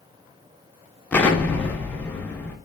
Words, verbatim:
(no speech)